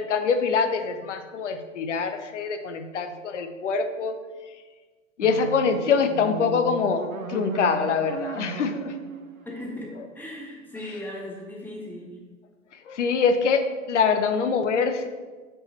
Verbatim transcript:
En cambio, pilates es más como de estirarse, de conectarse con el cuerpo. Y esa conexión está un poco como truncada, la verdad. Sí, a veces es difícil. Sí, es que la verdad uno moverse